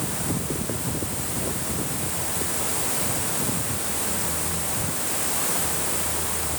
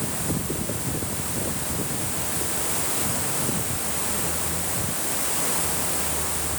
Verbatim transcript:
(no speech)